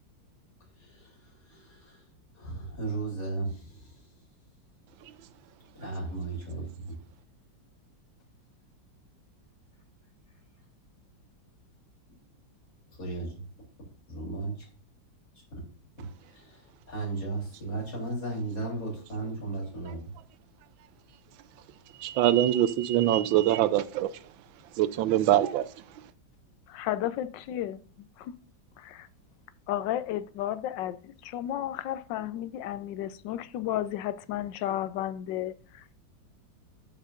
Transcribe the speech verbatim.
روز ده ماه چهار خوری روماک پنجاست. بچه من زنگ میزم لطفا جملتون رو. چالنج واسه جیغ نابزاده هدف دار. لطفا بهم برگرد. هدف چیه؟ آقای ادوارد عزیز شما آخر فهمیدی امیر اسنوک تو بازی حتما شهرونده